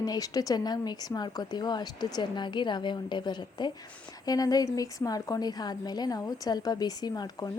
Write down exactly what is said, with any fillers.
ಎಷ್ಟು ಚೆನ್ನಾಗಿ ಮಿಕ್ಸ್ ಮಾಡ್ಕೋತೀವೋ ಅಷ್ಟು ಚೆನ್ನಾಗಿ ರವೆ ಉಂಡೆ ಬರುತ್ತೆ. ಏನಂದರೆ ಇದು ಮಿಕ್ಸ್ ಮಾಡ್ಕೊಂಡಿದ್ದಾದಮೇಲೆ ನಾವು ಸ್ವಲ್ಪ ಬಿಸಿ ಮಾಡಿಕೊಂಡು